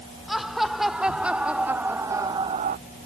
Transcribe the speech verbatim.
(no speech)